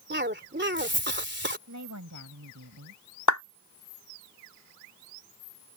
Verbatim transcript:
No, no. Lay one down immediately.